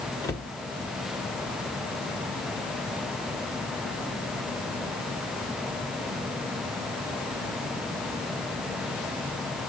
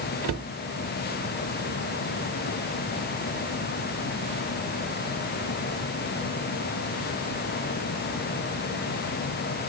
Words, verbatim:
(no speech)